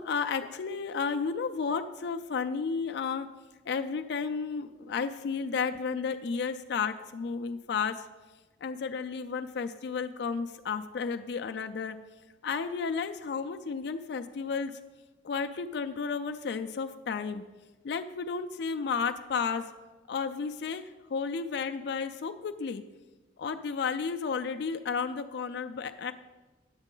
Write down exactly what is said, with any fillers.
Uh, actually, uh, you know what's uh, funny? Uh, every time I feel that when the year starts moving fast and suddenly one festival comes after the another, I realize how much Indian festivals quietly control our sense of time. Like we don't say March passed, or we say Holi went by so quickly, or Diwali is already around the corner, by,